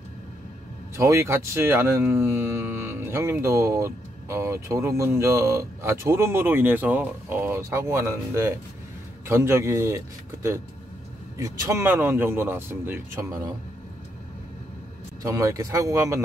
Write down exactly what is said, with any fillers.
저희 같이 아는 형님도 어, 졸음운전, 아 졸음으로 인해서 어, 사고가 났는데 견적이 그때 육천만 원 정도 나왔습니다. 육천만 원. 정말 이렇게 사고가 한번